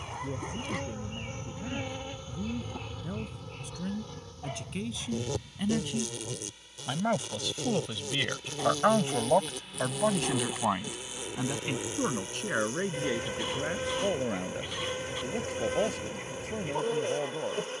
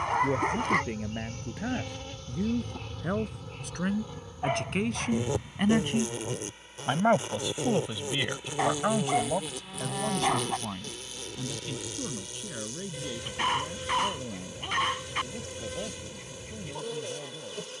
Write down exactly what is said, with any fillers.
You are helping a man who has youth, health, strength, education, energy. My mouth was full of his beard, our arms were locked, our bodies intertwined, and that infernal chair radiated with glass all around us. The watchful horseman threw open the hall door.